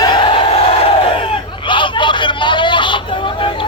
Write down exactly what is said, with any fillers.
লালবাগের মানুষ